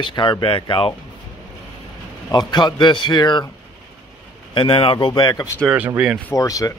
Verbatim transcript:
this car back out. I'll cut this here and then I'll go back upstairs and reinforce it.